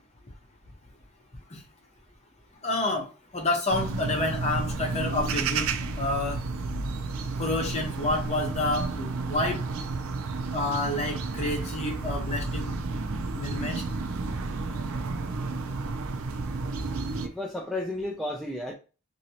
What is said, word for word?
Uh, oh, that sounds uh, divine. I'm stuck up with good uh, Croatians. What was the vibe uh, like? Crazy, uh, blasting, illumination? It was surprisingly cozy. I